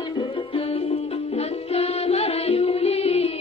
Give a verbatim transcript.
(no speech)